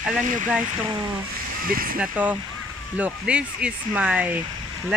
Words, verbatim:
Alam nyo guys, itong beach na to, look, this is my